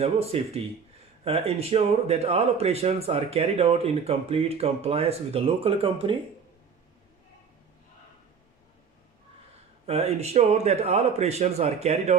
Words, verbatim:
Our safety. Uh, ensure that all operations are carried out in complete compliance with the local company. Uh, ensure that all operations are carried out